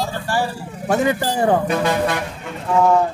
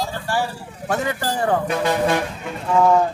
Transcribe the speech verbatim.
பதினெட்டாயிரம்